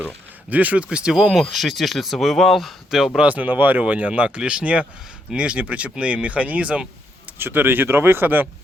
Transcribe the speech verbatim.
Дві швидкості в ому, шестишліцевий вал, Т-образне наварювання на клешні, нижній причепний механізм, чотири гідровиходи.